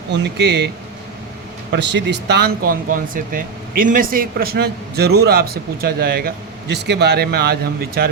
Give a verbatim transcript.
उनके प्रसिद्ध स्थान कौन कौन से थे। इनमें से एक प्रश्न ज़रूर आपसे पूछा जाएगा जिसके बारे में आज हम विचार